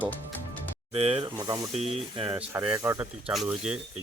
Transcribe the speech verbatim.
মোটামুটি সাড়ে এগারোটা থেকে চালু হয়েছে।